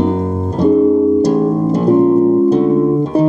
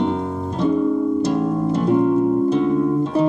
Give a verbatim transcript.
(no speech)